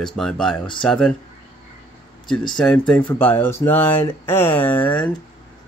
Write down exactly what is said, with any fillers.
is my BIOS seven. Do the same thing for BIOS nine and